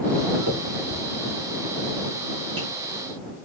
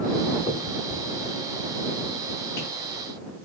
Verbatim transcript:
(no speech)